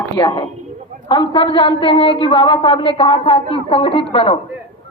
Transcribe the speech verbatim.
किया है। हम सब जानते हैं कि बाबा साहब ने कहा था कि संगठित बनो,